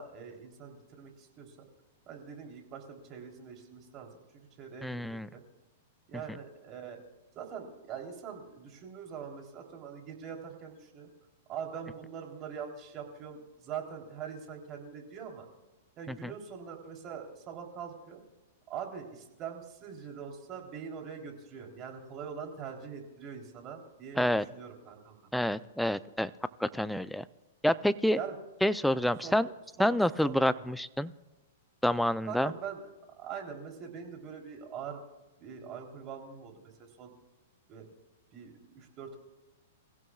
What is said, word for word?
e, insan bitirmek istiyorsa bence dediğim gibi ilk başta bir çevresini değiştirmesi lazım. Çünkü çevre en büyük Hmm. etken. Hı Yani hı. e, zaten ya insan düşündüğü zaman mesela atıyorum hani gece yatarken düşünüyor. Abi ben bunlar bunları yanlış yapıyorum. Zaten her insan kendine diyor ama yani Hı hı. günün sonunda mesela sabah kalkıyor. Abi istemsizce de olsa beyin oraya götürüyor. Yani kolay olan tercih ettiriyor insana diye Evet, düşünüyorum kankam ben. evet, evet, evet. Hakikaten öyle ya. Ya peki Yani şey soracağım. sor, Sen sen sor, nasıl sor kankam. bırakmıştın zamanında? Kankam ben aynen mesela benim de böyle bir ağır bir alkol bağımlılığım oldu. Mesela son böyle bir üç dört